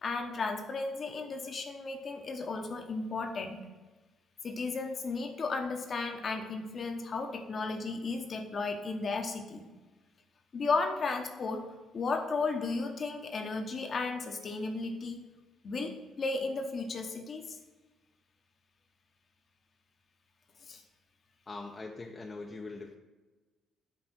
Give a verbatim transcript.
And transparency in decision making is also important. Citizens need to understand and influence how technology is deployed in their city. Beyond transport, what role do you think energy and sustainability will play in the future cities? Um, I think energy will